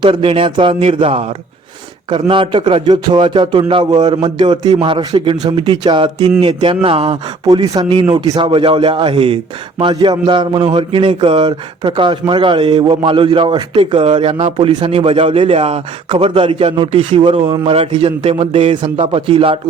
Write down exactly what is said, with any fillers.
उत्तर देण्याचा निर्धार. कर्नाटक राज्योत्सवाच्या तोंडावर मध्यवर्ती महाराष्ट्र केंद्र समितीच्या तीन नेत्यांना पोलिसांनी नोटिसा बजावल्या आहेत. माजी आमदार मनोहर किणेकर, प्रकाश मरगाळे व मालोजीराव अष्टेकर यांना पोलिसांनी बजावलेल्या खबरदारीच्या नोटिशीवरून मराठी जनतेमध्ये संतापाची लाट